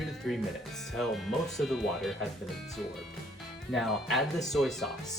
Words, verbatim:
two to three minutes till most of the water has been absorbed. Now add the soy sauce.